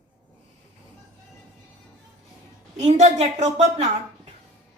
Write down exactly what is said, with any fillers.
In the Jatropha plant,